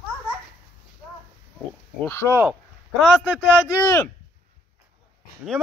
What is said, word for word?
Ушел. Красный, ты один. Внимание.